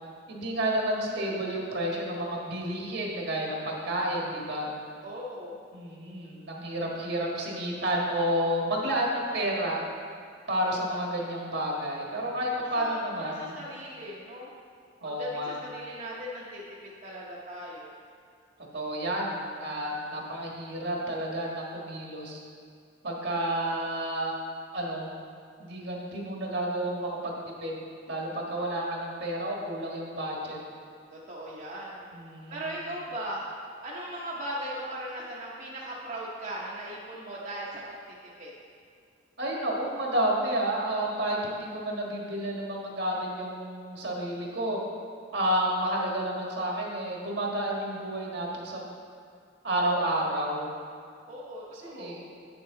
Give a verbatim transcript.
Hindi nga naman stable yung presyo ng mga bilihin kagaya ng pagkain, 'di ba? Mm, ang hirap-hirap singitan o maglaan ng pera para sa mga ganyang bagay. Pero kahit papaano naman oo nga. Totoo 'yan at napakahirap talaga na kumilos pagka ano, hindi ka hindi mo nagagawang makapagtipid lalo pagka wala ka ng pera o kulang yung budget. Mm. Ay naku, madami, ah. Ah, kahit hindi ko man nabibili ng mga gamit yung sarili ko, ang mahalaga naman sa'kin, eh, gumagaan yung buhay natin sa araw-araw. Kasi